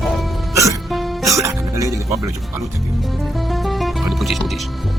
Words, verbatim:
লেগে গেলে প্রবলেম হচ্ছে ভালো থাকে, পঁচিশ পঁচিশ